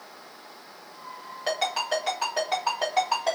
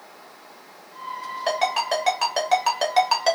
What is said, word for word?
(no speech)